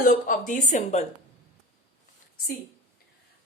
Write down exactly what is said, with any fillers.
look of the symbol. See,